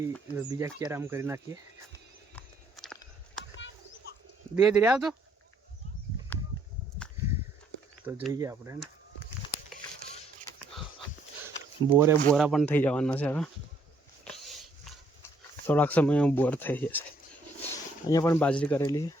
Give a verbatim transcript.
બીજા કેરામ કરી નાખીએ. ધીરે ધીરે આવતો તો જઈએ આપણે. બોરે બોરા પણ થઈ જવાના છે હવે. થોડાક સમયમાં બોર થઈ જશે. અહીંયા પણ બાજરી કરેલી છે.